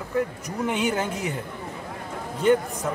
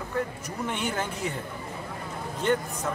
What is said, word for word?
पे जू नहीं रेंगी है। ये